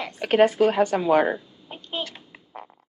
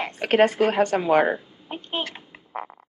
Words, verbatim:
Okay, let's go have some water. Okay.